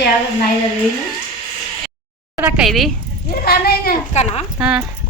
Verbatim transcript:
ఇది